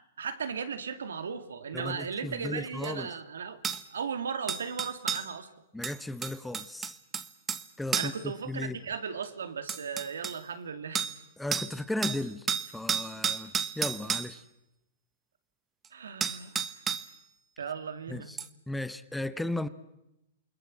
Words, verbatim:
حتى انا جايب لك شركه معروفه، ده ما انما جاتش اللي انت في جايبها بالي لي دي خالص، انا انا اول مره او تاني مره اسمع عنها اصلا. ما جاتش في بالي خالص. كده انا اتنين كنت صفر بفكر اديك ليه. ابل اصلا، بس آه، يلا الحمد لله. انا كنت فاكرها دل ف يلا معلش. يلا بينا. ماشي ماشي. آه كلمة